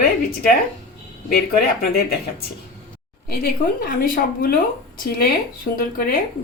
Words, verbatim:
বিচিটা বের করে আপনাদের দেখাচ্ছি। এই দেখুন আমি সবগুলো ছিলে সুন্দর করে